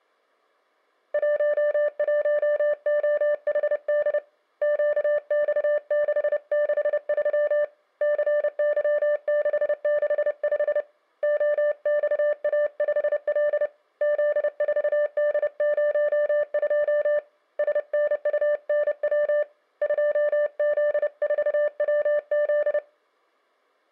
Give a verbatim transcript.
(no speech)